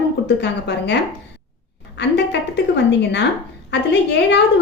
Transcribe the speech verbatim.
கொடுத்துருக்காங்க பாருங்க. அந்த கட்டத்துக்கு வந்தீங்கன்னா அதுல ஏழாவது